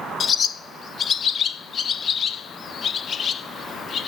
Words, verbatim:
(no speech)